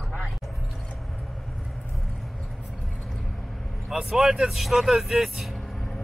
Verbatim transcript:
Асфальтец что-то здесь